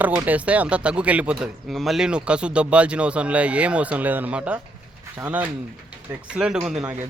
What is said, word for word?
Water కొట్టేస్తే అంతా తగ్గుకి వెళ్ళిపోతుంది. ఇంకా మళ్ళీ నువ్వు కసు దబ్బాల్సిన అవసరం లేదు, ఏం అవసరం లేదనమాట. చాలా ఎక్సలెంట్గా ఉంది నాకైతే.